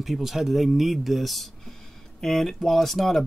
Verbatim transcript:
people's head that they need this. And while it's not a